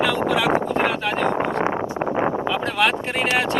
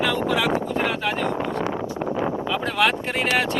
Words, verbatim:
જેના ઉપર આખું ગુજરાત આજે ઊભું છે. આપણે વાત કરી રહ્યા છીએ